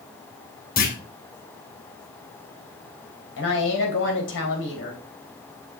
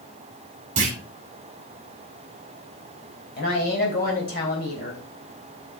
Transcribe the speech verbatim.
And I ain't a going to tell him either.